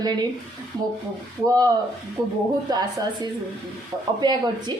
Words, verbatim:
ମୋ ପୁଅ को बहुत आशा से अपेक्षा करछि।